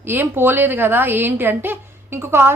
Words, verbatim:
ఏం పోలేదు కదా ఏంటి అంటే ఇంకొక